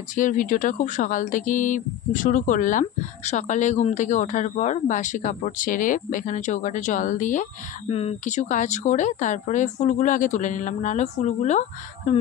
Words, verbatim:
আজকের ভিডিওটা খুব সকাল থেকেই শুরু করলাম। সকালে ঘুম থেকে ওঠার পর বাসি কাপড় ছেড়ে এখানে চৌকাঠে জল দিয়ে কিছু কাজ করে তারপরে ফুলগুলো আগে তুলে নিলাম, নাহলে ফুলগুলো